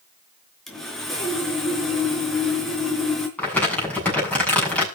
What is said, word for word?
(no speech)